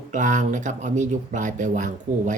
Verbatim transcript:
กลางนะครับเอามีดยุคปลายไปวางคู่ไว้